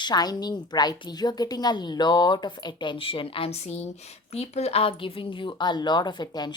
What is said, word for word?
shining brightly. You're getting a lot of attention. I'm seeing people are giving you a lot of attention.